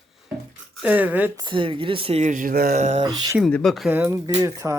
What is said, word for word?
Evet sevgili seyirciler. Şimdi bakın bir tane